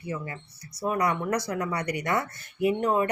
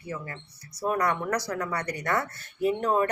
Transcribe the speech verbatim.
so நான் முன்ன சொன்ன மாதிரி தான் என்னோட